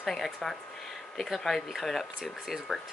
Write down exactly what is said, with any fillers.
playing Xbox. They could probably be coming up soon because he has work